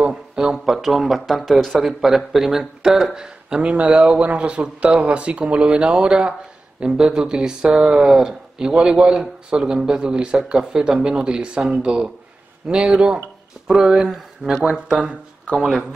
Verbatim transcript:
es un patrón bastante versátil para experimentar. A mí me ha dado buenos resultados así como lo ven ahora. En vez de utilizar igual igual, solo que en vez de utilizar café también utilizando negro. Prueben, me cuentan cómo les va.